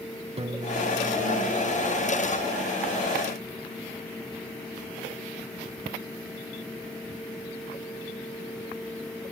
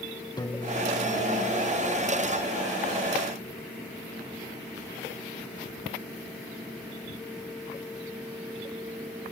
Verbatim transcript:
(no speech)